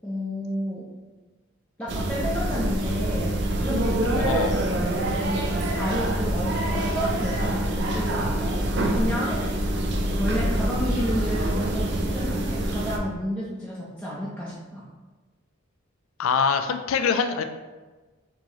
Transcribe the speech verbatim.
오, 나 갑자기 생각나는 게, 너 그러면 아이고 너무 되잖아. 그냥 원래 가방비율을 가장 문제 소지가 적지 않을까 싶다. 아, 선택을 한,